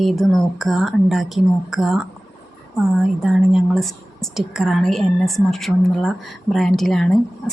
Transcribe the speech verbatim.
ഇത് നോക്കുക, ഉണ്ടാക്കി നോക്കുക. ഇതാണ് ഞങ്ങൾ സ്റ്റിക്കറാണ്, എൻ എസ് മഷ്റൂം എന്നുള്ള ബ്രാൻഡിലാണ്